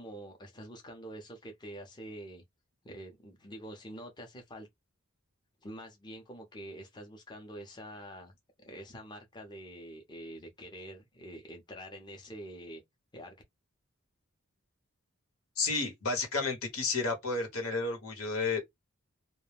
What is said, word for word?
como estás buscando eso que te hace, eh, digo, si no te hace falta, más bien como que estás buscando esa, esa marca de, eh, de querer eh, entrar en ese eh, arque- Sí, básicamente quisiera poder tener el orgullo de